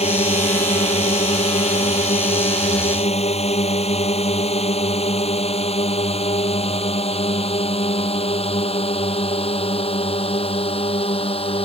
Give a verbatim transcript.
(no speech)